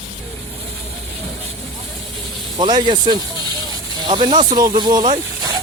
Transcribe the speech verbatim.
Kolay gelsin. Abi nasıl oldu bu olay?